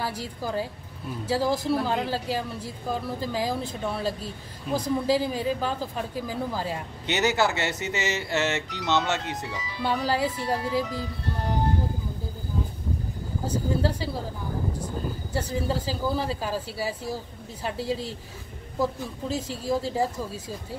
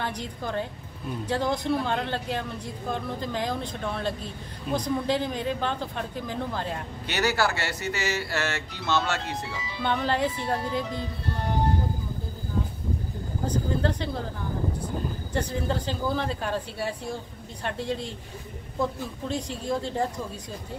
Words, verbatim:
ਮਨਜੀਤ ਕੌਰ है। ਜਦੋਂ ਉਸ ਨੂੰ ਮਾਰਨ ਲੱਗਿਆ ਮਨਜੀਤ ਕੌਰ ਨੂੰ ਤੇ ਮੈਂ ਉਹਨੂੰ ਛਡਾਉਣ ਲੱਗੀ, ਉਸ ਮੁੰਡੇ ਨੇ ਮੇਰੇ ਬਾਹ ਤੋਂ ਫੜ ਕੇ ਮੈਨੂੰ ਮਾਰਿਆ। ਕਿਹਦੇ ਘਰ ਗਏ ਸੀ ਤੇ ਕੀ ਮਾਮਲਾ ਕੀ ਸੀਗਾ? ਮਾਮਲਾ ਇਹ ਸੀਗਾ ਵੀਰੇ ਵੀ ਉਹ ਮੁੰਡੇ ਦੇ ਨਾਮ ਸੁਖਵਿੰਦਰ ਸਿੰਘ ਉਹਦਾ ਨਾਮ ਹੈ, ਜਸਵਿੰਦਰ ਸਿੰਘ, ਉਹਨਾਂ ਦੇ ਘਰ ਅਸੀਂ ਗਏ ਸੀ। ਉਹ ਵੀ ਸਾਡੀ ਜਿਹੜੀ ਕੁੜੀ ਸੀਗੀ ਉਹਦੀ ਡੈਥ ਹੋ ਗਈ ਸੀ ਉੱਥੇ।